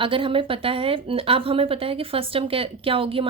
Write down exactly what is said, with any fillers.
अगर हमें पता है, अब हमें पता है कि फर्स्ट टर्म क्या क्या होगी